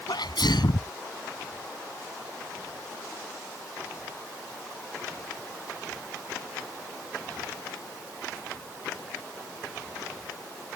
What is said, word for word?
(no speech)